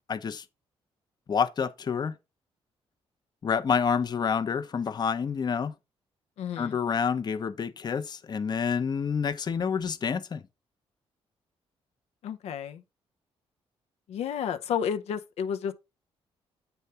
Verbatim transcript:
I just walked up to her, wrapped my arms around her from behind, you know, turned Mhm. her around, gave her a big kiss, and then next thing you know, we're just dancing. Okay. Yeah, so it just it was just